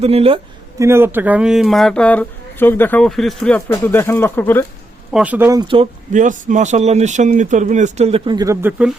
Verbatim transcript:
নিলে তিন হাজার টাকা। আমি মাটার চোখ দেখাবো ফ্রিজ ফ্রি, আপনি একটু দেখেন লক্ষ্য করে, অসাধারণ চোখ ভিউয়ার্স মাশাআল্লাহ, নিঃসন্দেহে নিতে পারবেন। স্টাইল দেখবেন, গেটআপ দেখবেন,